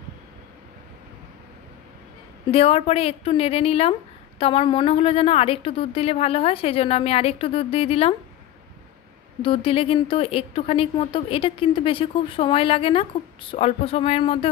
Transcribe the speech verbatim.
দেওয়ার পরে একটু নেড়ে নিলাম। তো আমার মনে হলো যেন আরেকটু দুধ দিলে ভালো হয়, সেই জন্য আমি আরেকটু দুধ দিয়ে দিলাম। দুধ দিলে কিন্তু একটুখানি মতো, এটা কিন্তু বেশি খুব সময় লাগে না, খুব অল্প সময়ের মধ্যে